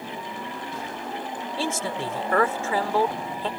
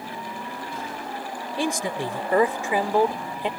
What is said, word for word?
Instantly the earth trembled and